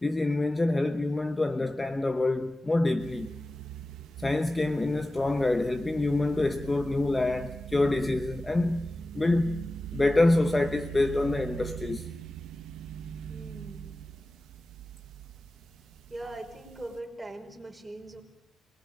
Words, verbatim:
This invention helped humans to understand the world more deeply. Science came in a strong guide, helping humans to explore new lands, cure diseases, and build better societies based on the industries. Hmm. Yeah, I think uh, when times machines